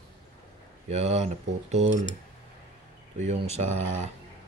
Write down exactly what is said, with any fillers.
Yan, naputol. Ito yung sa